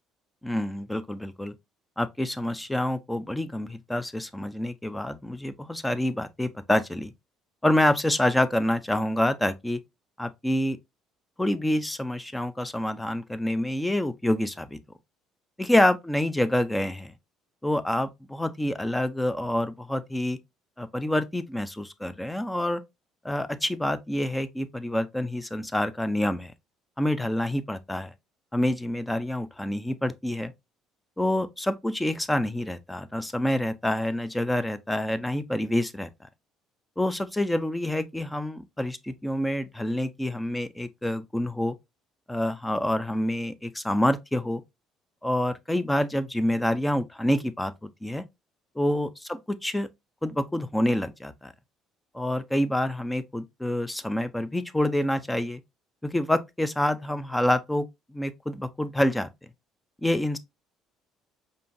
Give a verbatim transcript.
हुँ, बिल्कुल, बिल्कुल। आपकी समस्याओं को बड़ी गंभीरता से समझने के बाद मुझे बहुत सारी बातें पता चली और मैं आपसे साझा करना चाहूँगा ताकि आपकी थोड़ी भी इस समस्याओं का समाधान करने में ये उपयोगी साबित हो। देखिए, आप नई जगह गए हैं, तो आप बहुत ही अलग और बहुत ही अ, परिवर्तित महसूस कर रहे हैं और अ, अच्छी बात ये है कि परिवर्तन ही संसार का नियम है। हमें ढलना ही पड़ता है, हमें ज़िम्मेदारियाँ उठानी ही पड़ती है। तो सब कुछ एक सा नहीं रहता, ना समय रहता है, ना जगह रहता है, ना ही परिवेश रहता है। तो सबसे ज़रूरी है कि हम परिस्थितियों में ढलने की हम में एक गुण हो अ, ह और हम में एक सामर्थ्य हो और कई बार जब ज़िम्मेदारियाँ उठाने की बात होती है, तो सब कुछ खुद ब खुद होने लग जाता है। और कई बार हमें खुद समय पर भी छोड़ देना चाहिए, क्योंकि वक़्त के साथ हम हालातों में खुद ब खुद ढल जाते हैं। ये इंस